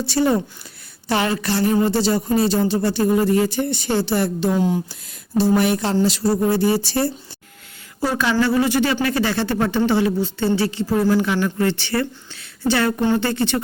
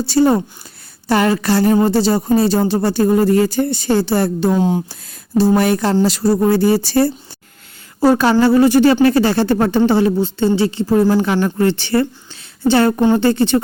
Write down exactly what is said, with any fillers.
ছিল, তার কানের মধ্যে যখন এই যন্ত্রপাতিগুলো দিয়েছে সে তো একদম ধুমায়ে কান্না শুরু করে দিয়েছে। ওর কান্নাগুলো যদি আপনাকে দেখাতে পারতাম তাহলে বুঝতেন যে কি পরিমাণ কান্না করেছে। যাই হোক, কোনোতে কিছু